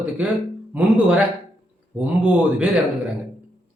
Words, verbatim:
முன்பு வர ஒன்பது பேர் இறந்துக்கிறாங்க.